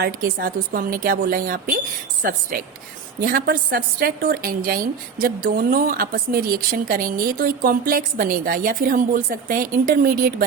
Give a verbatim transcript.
Part के साथ, उसको हमने क्या बोला यहाँ पे, सबस्ट्रैक्ट। यहाँ पर सबस्ट्रैक्ट और एंजाइम जब दोनों आपस में रिएक्शन करेंगे तो एक कॉम्प्लेक्स बनेगा, या फिर हम बोल सकते हैं इंटरमीडिएट